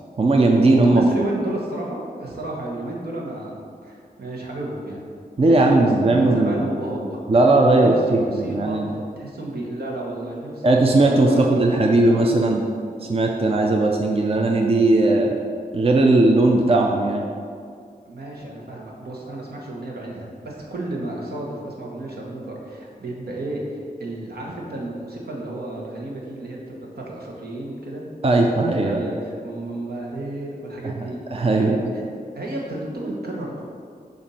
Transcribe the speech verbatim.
هم جامدين بس هم. اليومين دول الصراحه الصراحه يعني اليومين دول ما مش حاببهم يعني. ليه يا عم من زمان بيعملوا؟ والله والله. لا لا غير كتير بس يعني. اه تحسهم بي لا لا والله يعني نفسي. انت سمعت مفتقد الحبيبي مثلا؟ سمعت انا عايز ابقى سنجل؟ الاغاني دي آه، غير اللون بتاعهم يعني. ماشي انا فاهمك. بص انا ما بسمعش اغنيه بعينها، بس كل ما اصادف اسمع اغنيه شارموفرز بيبقى ايه ال- عارف انت الموسيقى اللي هو الغريبه دي اللي هي بتبقى بتاعت الافريقيين وكده، ايوه ايوه. آه، مومبالي والحاجات دي. ايوه. هي بت- بتقعد تتكرر